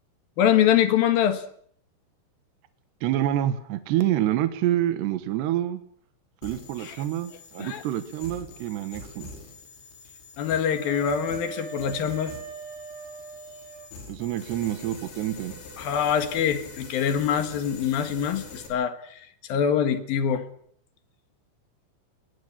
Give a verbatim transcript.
Buenas, mi Dani, ¿cómo andas? ¿Qué onda, hermano? Aquí en la noche, emocionado, feliz por la chamba, adicto a la chamba, que me anexen. Ándale, que mi mamá me anexe por la chamba. Es una acción demasiado potente. Ah, es que el querer más es- y más y más está, es algo adictivo.